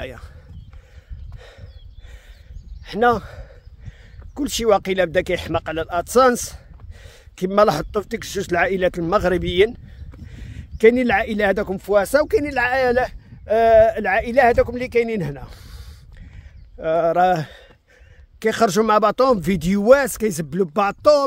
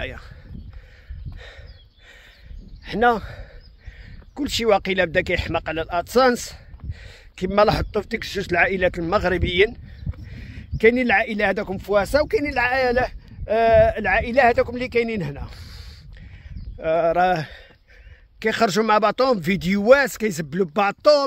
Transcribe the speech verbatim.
حنا كلشي واقيلا بدا كيحماق على الادسانس كما لاحظتوا في ديك الجوج العائلات المغربيين. كاينين العائله هذاكم فواسه وكاينين العائله آه العائله هذاكم اللي كاينين هنا آه راه كيخرجوا مع بعضهم فيديوهات كيسبلوا ببعضهم.